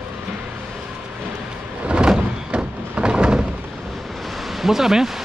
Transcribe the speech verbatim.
Kumusta kami?